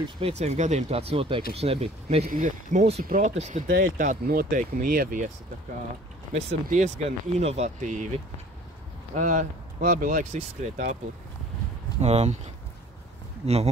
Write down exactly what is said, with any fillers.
Pirms pieciem gadiem tāds noteikums nebija. Mēs, mūsu protesta dēļ tādu noteikumu ieviesa, tā kā mēs esam diezgan inovatīvi. Uh, labi, laiks izskriet apli. Um, nu.